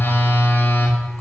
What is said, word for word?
(no speech)